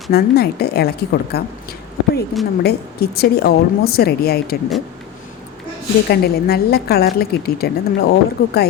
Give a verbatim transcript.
നന്നായിട്ട് ഇളക്കി കൊടുക്കാം. അപ്പോഴേക്കും നമ്മുടെ കിച്ചടി ഓൾമോസ്റ്റ് റെഡി ആയിട്ടുണ്ട്. ഇത് കണ്ടില്ലേ, നല്ല കളറിൽ കിട്ടിയിട്ടുണ്ട്. നമ്മൾ ഓവർ കുക്കായി